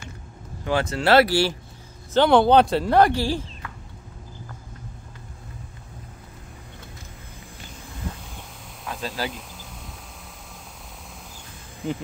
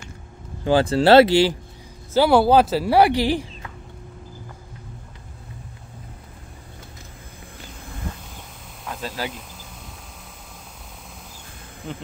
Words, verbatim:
He wants a nuggie. Someone wants a nuggie. How's that nuggie?